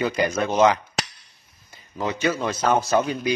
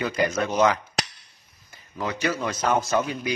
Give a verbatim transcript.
chưa kể rời của loài. Nồi trước nồi sau sáu viên bi